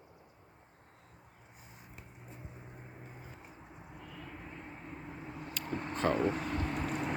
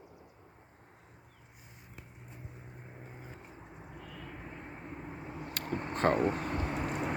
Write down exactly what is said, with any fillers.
เขา